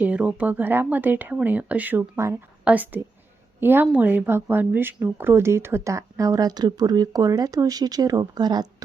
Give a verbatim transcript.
फुलांचे रोप घरामध्ये ठेवणे अशुभ मान असते. यामुळे भगवान विष्णू क्रोधित होता. नवरात्रीपूर्वी कोरड्या तुळशीचे रोप घरात